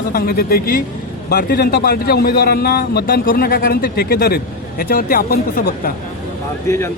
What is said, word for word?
असं सांगण्यात येते की भारतीय जनता पार्टीच्या उमेदवारांना मतदान करू नका कारण ते ठेकेदार आहेत, याच्यावरती आपण कसं बघता? भारतीय जनता